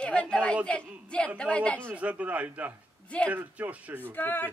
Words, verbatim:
Иван, давай, дед, давай дальше. Молодую забирай, да. Дед. Теща ее.